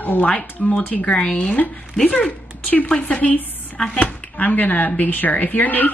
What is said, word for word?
light multigrain. These are two points a piece, I think. I'm gonna be sure. If you're new